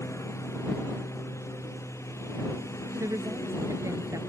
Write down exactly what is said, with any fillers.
The results have been